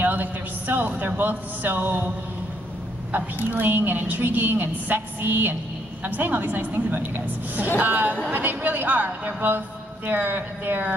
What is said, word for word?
know, like they're so, they're both so appealing and intriguing and sexy, and I'm saying all these nice things about you guys, um, but they really are. They're both, they're, they're